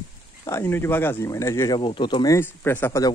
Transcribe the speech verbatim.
Saindo devagarinho, a energia já voltou também. Se precisar fazer